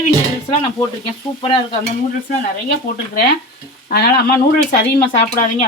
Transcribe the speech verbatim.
நூடுல்ஸ்லாம் நான் போட்டிருக்கேன். சூப்பராக இருக்குது. அந்த நூடுல்ஸ்லாம் நிறைய போட்டிருக்கிறேன். அதனால் அம்மா நூடுல்ஸ் அதிகமாக சாப்பிடாதீங்க